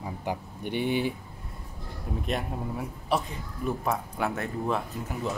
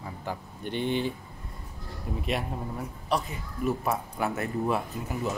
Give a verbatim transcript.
Mantap. Jadi demikian teman-teman. Oke, lupa lantai dua. Ini kan dua